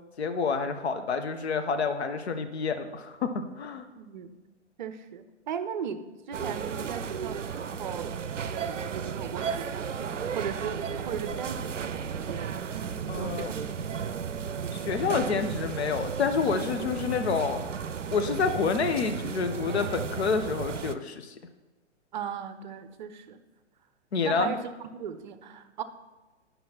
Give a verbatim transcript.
结果还是好的吧，就是好歹我还是顺利毕业了嘛。嗯，确实。哎，那你之前就是在学校的时候，呃，你是有过学生，或者是或者是兼职？学校的兼职没有，但是我是就是那种，我是在国内就是读的本科的时候是有实习。啊，对，确实。你呢？那还是经常会有经验。哦，